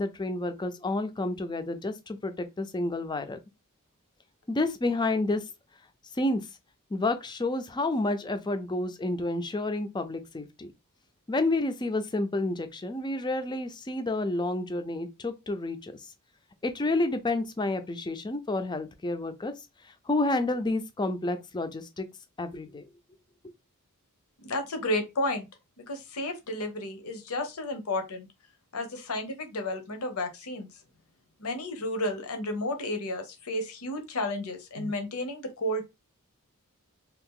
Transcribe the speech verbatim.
The trained workers all come together just to protect a single viral. This behind this scenes work shows how much effort goes into ensuring public safety. When we receive a simple injection, we rarely see the long journey it took to reach us. It really depends my appreciation for healthcare workers who handle these complex logistics every day. That's a great point because safe delivery is just as important as the scientific development of vaccines. Many rural and remote areas face huge challenges in maintaining the cold